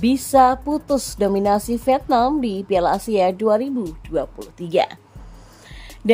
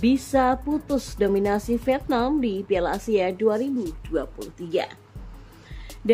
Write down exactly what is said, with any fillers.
bisa putus dominasi Vietnam di Piala Asia dua ribu dua puluh tiga.